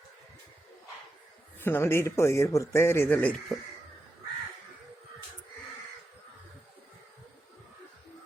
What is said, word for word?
നമ്മുടെ ഇരിപ്പ് ഒരു പ്രത്യേക രീതിയിലുള്ള ഇരിപ്പ്.